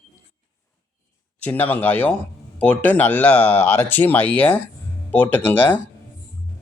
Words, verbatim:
சின்ன வெங்காயம் போட்டு நல்லா அரைச்சி மைய போட்டுக்குங்க.